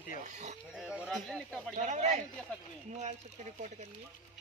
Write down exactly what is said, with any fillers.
mobile से report करनी